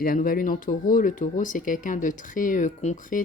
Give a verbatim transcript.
La nouvelle lune en taureau, le taureau c'est quelqu'un de très euh, concret,